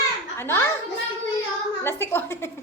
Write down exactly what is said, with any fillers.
Ano? Plastic oil.